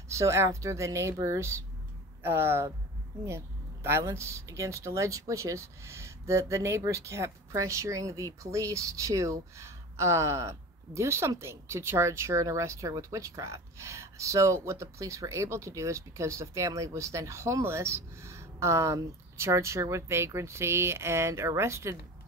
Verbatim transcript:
So after the neighbors, uh, yeah, violence against alleged witches, the, the neighbors kept pressuring the police to uh, do something to charge her and arrest her with witchcraft. So what the police were able to do is, because the family was then homeless, um, charged her with vagrancy and arrested